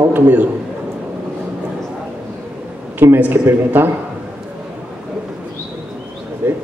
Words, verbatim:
Alto mesmo. Quem mais quer perguntar?